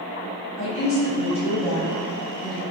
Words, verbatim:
I instantly drew back.